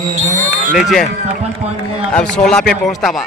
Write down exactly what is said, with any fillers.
लीजिए अब सोलह पे पहुंचता बा।